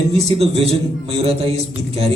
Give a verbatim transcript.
When we see the vision Mayuratha has been carrying